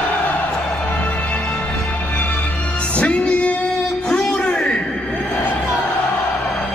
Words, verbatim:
승리의